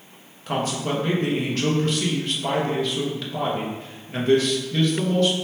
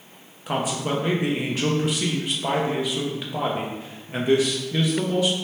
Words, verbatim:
Consequently, the angel perceives by the assumed body, and this is the most